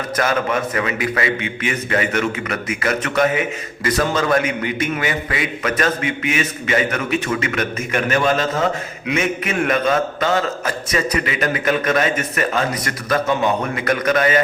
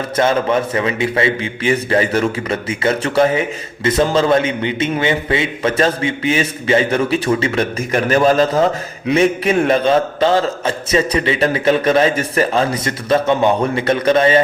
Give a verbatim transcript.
चार बार पचहत्तर बीपीएस ब्याज दरों की वृद्धि कर चुका है। दिसंबर वाली मीटिंग में फेड पचास बीपीएस ब्याज दरों की छोटी वृद्धि करने वाला था, लेकिन लगातार अच्छे अच्छे डेटा निकल कर आए जिससे अनिश्चितता का माहौल निकल कर आया।